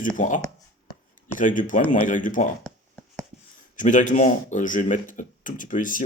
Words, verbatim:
du point A, y du point M moins y du point A. Je mets directement, euh, je vais le mettre un tout petit peu ici,